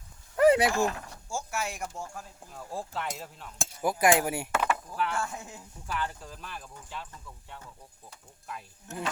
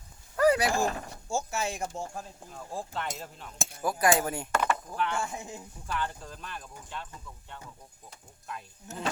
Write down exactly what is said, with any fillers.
เฮ้ยแม่กูอกไก่กับบอกเขาไม่ตีอกไก่แล้วพี่น้องอกไก่ป่ะนี่ผู้ค้าผู้ค้าเกิดมากกับผู้จ้าผู้กับผู้จ้าบอกอกอกไก่